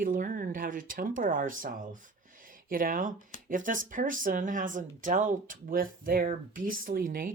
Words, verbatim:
learned how to temper ourselves. You know, if this person hasn't dealt with their beastly nature,